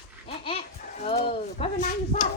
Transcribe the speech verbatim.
เอ๊ะเอ๊ะเออไปไปนั่งอยู่ซอก